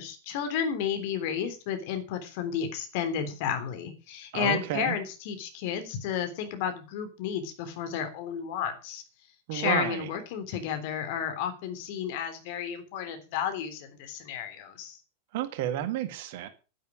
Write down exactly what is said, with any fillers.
Children may be raised with input from the extended family, and Okay. parents teach kids to think about group needs before their own wants. Sharing and Right. working together are often seen as very important values in these scenarios. Okay, that makes sense.